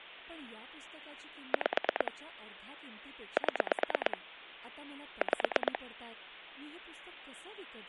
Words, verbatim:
पण या पुस्तकाची किंमत त्याच्या अर्ध्या किमतीपेक्षा जास्त आहे. आता मला पैसे कमी पडतायत. मी हे पुस्तक कसं विकत